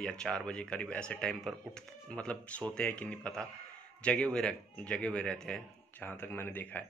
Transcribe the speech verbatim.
या चार बजे करीब ऐसे टाइम पर उठ मतलब सोते हैं कि नहीं पता, जगे हुए रह जगे हुए रहते हैं जहाँ तक मैंने देखा है।